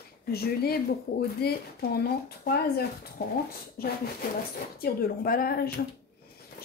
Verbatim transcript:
Je l'ai brodé pendant trois heures trente. J'arrive à la sortir de l'emballage.